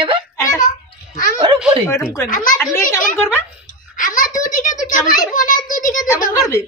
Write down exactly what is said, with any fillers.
এবার ওরকম করে ওরকম করে আর মেয়ে কেমন করবে আমার দুদিকে দুটো ভাই বোনের দুদিকে দুটো করবে